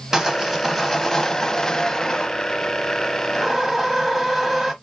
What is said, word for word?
(no speech)